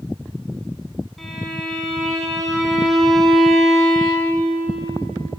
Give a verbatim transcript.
(no speech)